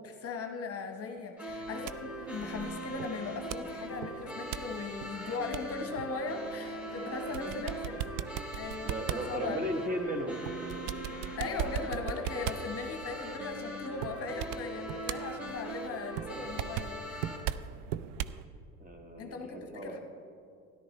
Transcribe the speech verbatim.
سهل زي عارف المحاميس كده لما يبقى فيه حاجه متر في متر ويدوا عليهم كل شويه ميه تبقى حاسه نفسي نفسي الاثنين منهم. ايوه بجد انا بقول لك هي في دماغي فاكر انها شطوره فهي عشان تعلمها بسبب الميه. انت ممكن تفتكر